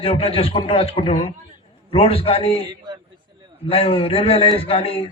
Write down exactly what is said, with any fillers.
చేసుకుంటూ వచ్చుకుంటాము. రోడ్స్ కానీ railway lines కానీ